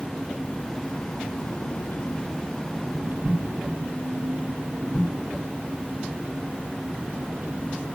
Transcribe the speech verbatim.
(no speech)